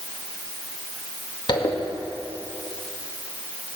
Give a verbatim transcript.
(no speech)